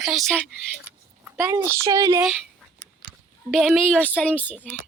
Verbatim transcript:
Arkadaşlar ben de şöyle B M'yi göstereyim size.